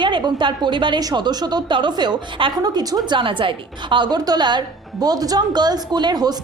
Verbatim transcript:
এবং তার পরিবারের সদস্যদের তরফেও এখনো কিছু জানা যায়নি। আগরতলার বোধজং গার্লস স্কুলের হোস্টেল